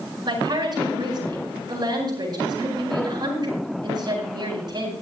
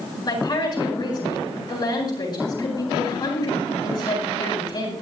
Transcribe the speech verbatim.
By pirating Frisbee, the land bridges could be made one hundred instead of thirty tin.